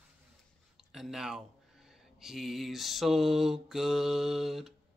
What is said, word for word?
And now, he's so good.